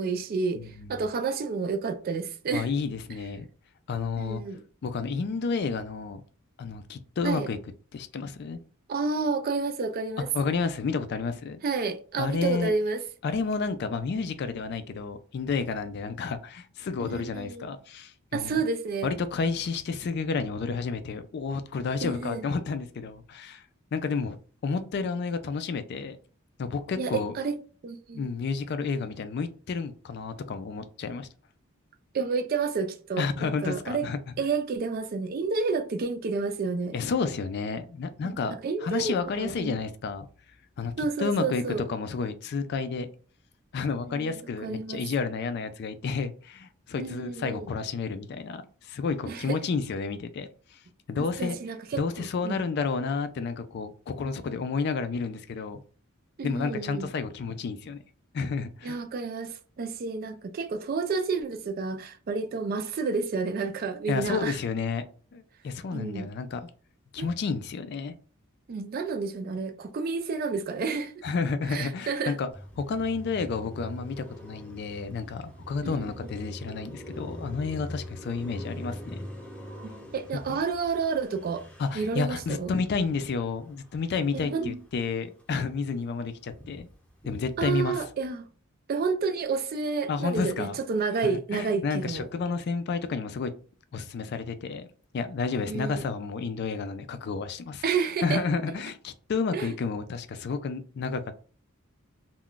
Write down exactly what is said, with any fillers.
多いし、あと話も良かったです。あ、いいですね。あの、うん。僕あの、インド映画の、あの、きっとうはい。まくいくって知ってます？ああ、わかります、わかりまあ、わす。かります？見たことあります？はい。あ、あ見たことありれ、ます。あれもなんか、まあミュージカルではないけど、インド映画なんでなんかすぐうん踊るじゃないですうん。か。であ、そうも、ですね。割と開始してすぐぐらいに踊り始めて、おお、これ大うん丈夫かって思っうん。たんですけど、なんかでも、思ったよりあの映画楽しめて、僕いや、え、あ結構、れ、うんうん。うんミュージカル映画みたいなの向いてるんかなとかも思っちゃいました。いや、向いてますよ、きっと。なんか、本当ですか？ あれ、え、元気出ますね。インド映画って元気出ますよえ、ね。そうですよね。な、なんか、なんかインド話わかりや映画、すいじゃないですうん。か。あの、きっとうまそうそうそうくいくとかそう。もすごい痛快で、あの、わかりやすうん、わかくめっちゃ意地ります。悪な嫌なやつがいて、そいうんつ最後懲うんうん。らしめるみたいな、すごいこう気持ちいいんですよね、見てて。どうせ、私、なんかどうせ結構、そうなるんだろうなーってなんかこう、心の底で思いながら見るんですけど、うんうでもなんかちゃんとんうん。最後気持ちいいんですよね。いや、わかります。私、なんか結構登場人物が割とまっすぐですよね、なんかいや、みんな。そうですよね。いや、そうなんだよな。うん。なんか気持ちいいんですよね。うん、何なんでしょうね、あれ、国民性なんですかね。なんか他のインド映画を僕はあんま見たことないんで、なんか他がうんうどうなのかって全然知らないんですけど、あの映画は確かにそういうイメージありますね。ん。え、アールアールアール とかあ、見らいや、れました？ずっと見たいんですよ。ずっと見たい見たえ、いって言っほん、て、あの見ずに今まで来ちゃって。でも絶対見まああ、す。いや、え、本当におすすめあ、本なんですよね。ちょ当ですか？ っと長い、長いっなんかていうのも。職場の先輩とかにもすごいおすすめされてて、いや、大丈夫です。長さはもうインド映画なんで覚悟はしてます。きっとうまくいくも確かすごく長かっ